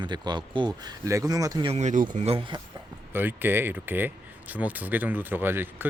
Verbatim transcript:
될 것 같고, 레그룸 같은 경우에도 공간 넓게 이렇게 주먹 두 개 정도 들어갈